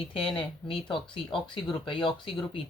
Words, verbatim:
methane है, myth oxy, oxy group है, ये ऑक्सी ग्रुप